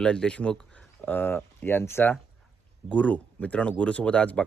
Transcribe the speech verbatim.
देशमुख यांचा गुरु मित्रांनो, गुरुसोबत आज